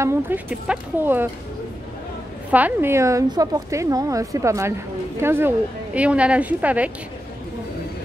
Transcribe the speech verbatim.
À montrer, je n'étais pas trop euh, fan, mais euh, une fois portée, non, euh, c'est pas mal. quinze euros. Et on a la jupe avec.